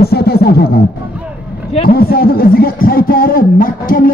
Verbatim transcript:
Eslatasiz faqat. Ko'rsatib iziga qaytarib mahkamlab